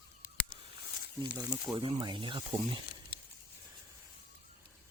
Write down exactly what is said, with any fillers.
นี่รอยมะกรูดใหม่ๆเลยครับผมนี่